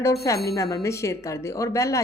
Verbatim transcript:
और family member में share कर दें और बेल